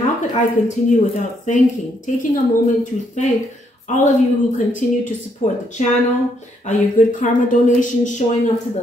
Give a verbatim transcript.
How could I continue without thanking? Taking a moment to thank all of you who continue to support the channel, uh, your Good Karma donations showing up to the